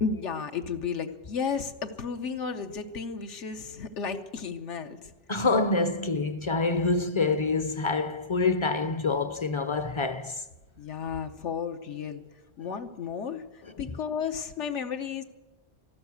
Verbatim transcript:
Yeah, it'll be like, yes, approving or rejecting wishes like emails. Honestly, childhood fairies had full time jobs in our heads. Yeah, for real. Want more? Because my memory is